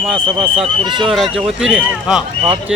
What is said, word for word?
महासभा सातपूर शहराच्या वतीने हा आपचे